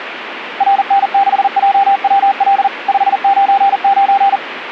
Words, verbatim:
(no speech)